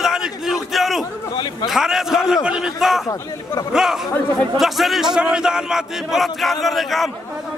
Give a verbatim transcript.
संवैधानिक नियुक्तिहरू खारेज गर्नको निमित्त र जसरी संविधानमाथि बलात्कार गर्ने काम